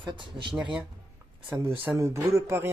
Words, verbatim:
En fait, je n'ai rien. Ça me, ça me brûle pas rien.